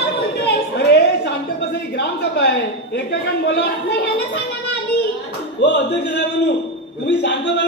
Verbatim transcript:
अरे शांत बस, ही ग्रामसभा आहे, एकेकान बोला. हो अध्यक्ष साहेब, म्हणून तुम्ही शांत